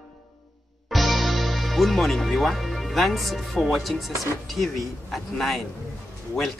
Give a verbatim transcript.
Good morning, viewer. Thanks for watching Seismic T V at nine. Welcome.